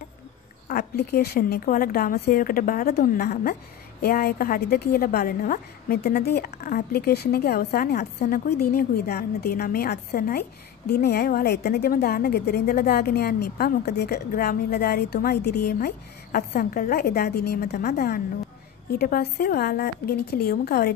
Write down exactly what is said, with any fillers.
Application එක ඔයාලා ග්‍රාම සේවකයට බාර දුන්නාම එයා ඒක හරිද කියලා බලනවා. මෙතනදී ඇප්ලිකේෂන් එකේ අවසානයේ අත්සනකුයි දිනයකුයි දාන්න තියෙනවා. මේ අත්සනයි දිනයයි ඔයාලා එතනදිම දාන්න ගෙදර ඉඳලා දාගෙන යන්න එපා. මොකද ඒක ග්‍රාම නිලධාරීතුමා ඉදිරියේමයි අත්සන් කළා එදා දිනේම තමයි දාන්න ඕනේ. ඊට පස්සේ ඔයාලා ගෙනිච්ච ලියුම කවර